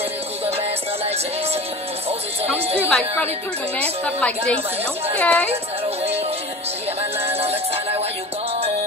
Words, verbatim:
Come through like Freddy Krueger, masked up like Jason. Okay.